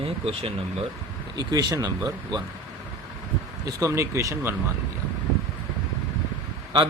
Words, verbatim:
Question number equation number one, इसको हमने equation one मान लिया। अब